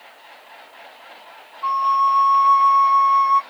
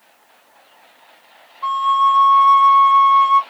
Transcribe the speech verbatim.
(no speech)